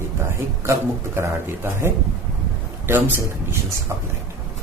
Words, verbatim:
देता है, कर मुक्त करार देता है, टर्म्स एंड कंडीशंस अप्लाई।